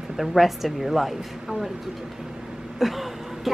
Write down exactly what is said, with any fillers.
for the rest of your life. I want to keep your panda.